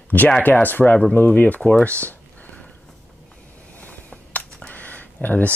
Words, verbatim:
Jackass Forever movie, of course. Yeah, this